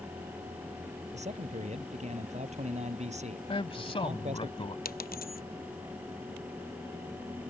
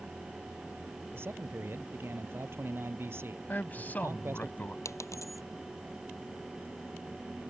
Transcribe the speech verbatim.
The second period began in five twenty-nine B C. I have some recollection.